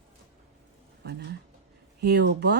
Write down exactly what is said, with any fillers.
Pa na. Heal ba?